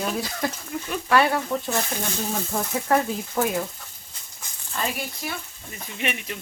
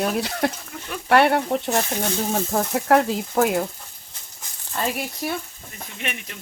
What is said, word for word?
여기다 빨간 고추 같은 거 넣으면 더 색깔도 이뻐요. 알겠지요? 우리 주변이 좀